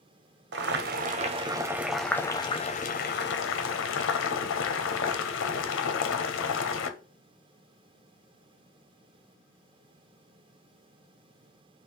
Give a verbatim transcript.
(no speech)